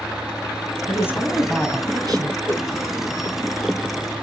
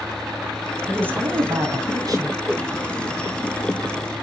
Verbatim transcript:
Ele falava baixo.